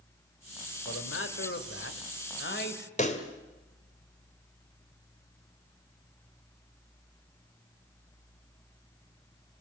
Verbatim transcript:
For the matter of that, I'd...